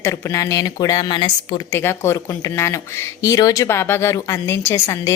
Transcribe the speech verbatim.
తరపున నేను కూడా మనస్ఫూర్తిగా కోరుకుంటున్నాను. ఈరోజు బాబాగారు అందించే సందేశం